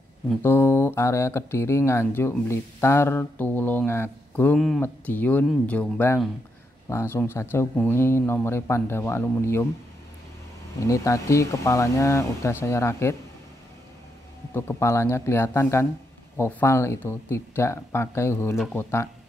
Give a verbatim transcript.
Untuk area Kediri, Nganjuk, Blitar, Tulungagung, Madiun, Jombang, langsung saja hubungi nomor Pandawa Aluminium. Ini tadi kepalanya udah saya rakit. Untuk kepalanya kelihatan kan, oval, itu tidak pakai holo kotak.